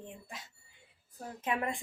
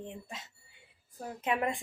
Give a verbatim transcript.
ಅಂತ. So camera